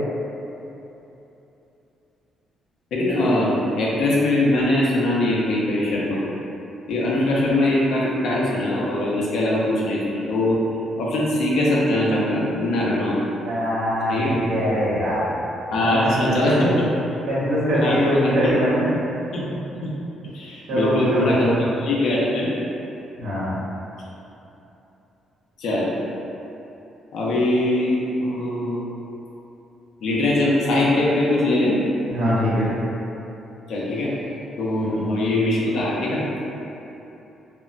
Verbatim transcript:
लेकिन एक्ट्रेस में मैंने सुना नहीं कि कोई शर्मा, ये अनुष्का शर्मा ये काफी का ही सुना है और इसके अलावा कुछ नहीं सुना, तो ऑप्शन सी के साथ जाना चाहूंगा, मुन्ना अरुणा। सही है। ठीक है, अरे यार, अच्छा चलो। कंफ्यूज कर थोड़ा दिया तो मुझे भी इन्होंने। चलो बिल्कुल पूछो थोड़ा पूछो। कंफ्यूज ही किया है। हाँ। चलो अभी लिटरेचर साहित्य में भी कुछ ले ले। हाँ ठीक है। चल ठीक है, तो हम्म। अब ये विश्व का है, ठीक है।